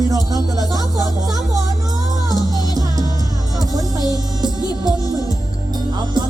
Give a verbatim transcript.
พี่น้องน้ำกระจังครับผมซ้อมหัวเนาะโอเคค่ะซ้อมหัวไปญี่ปุ่นเหมือนเอา